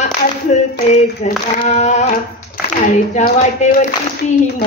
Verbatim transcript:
असते सदा. नारीच्या वाटेवर कितीही